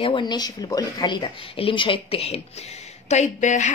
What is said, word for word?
هو الناشف اللي بقولك عليه ده اللي مش هيتطحن. طيب